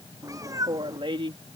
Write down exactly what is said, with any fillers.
for a lady